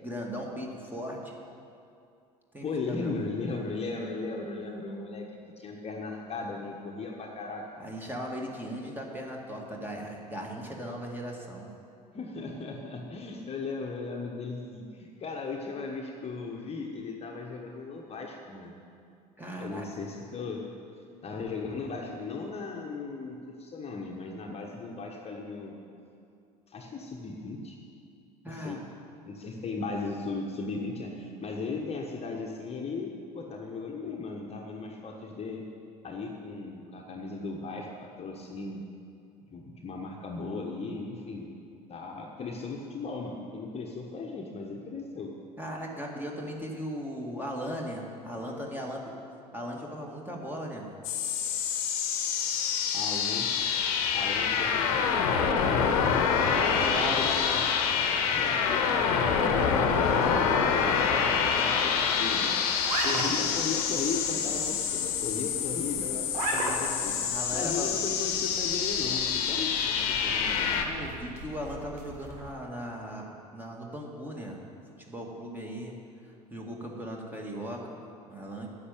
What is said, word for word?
grandão, peito forte. Pô, Entendi. lembro, lembro, lembro, lembro, lembro. O moleque que tinha perna arcada, né? Corria pra caraca. A gente chamava ele de anjo da perna torta, Gar- Garrincha da nova geração. Eu lembro, eu lembro dele sim. Cara, a última vez que eu vi, ele tava jogando no Vasco, mano. Eu não Caraca, sei se tu tava jogando no Vasco, não na, no profissional, né? Mas na base do Vasco ali no. Acho que é sub vinte. Não sei. cara, Não sei se tem base no sub- sub-vinte, né? Mas ele tem essa idade assim, ele, pô, tava jogando bem, mano. Tava vendo umas fotos dele ali com, com a camisa do Vasco, patrocínio de, um- de uma marca boa ali, enfim. Tá, cresceu no futebol, mano. Quem não cresceu foi a gente, mas ele cresceu. cara, Gabriel também teve o Alan, né? Alan também, Alan, Alan jogava muita bola, né? Alan, Alan jogou muita bola. Cara, corria, corria, corria, cantava música. Corria, corria, jogava jogava assim. Alan Mas era nunca foi muito fã dele, não. Então, Eu vi que o Alan tava jogando na, na, na- no Bangu, né? Futebol clube aí. Jogou o Campeonato Carioca. Alan